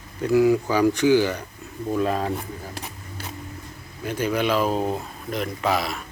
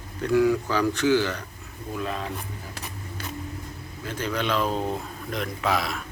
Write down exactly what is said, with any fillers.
เป็นความเชื่อโบราณนะครับแม้แต่ว่าเราเดินป่า